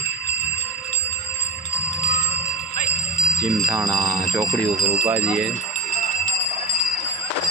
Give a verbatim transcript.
ચીમથાણા ચોકડી ઉપર ઊભા છીએ।